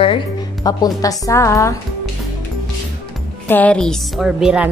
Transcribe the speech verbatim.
papunta sa terrace or veranda.